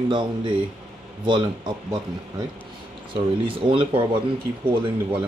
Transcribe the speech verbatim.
down the volume up button, right? So release only power button, keep holding the volume